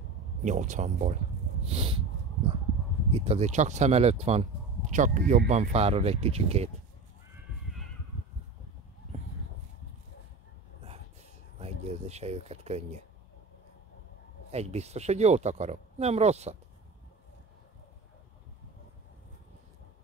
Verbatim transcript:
nyolcvanból. Na, itt azért csak szem előtt van, csak jobban fárad egy kicsikét. Meggyőzni se őket könnyű. Egy biztos, hogy jót akarok, nem rosszat.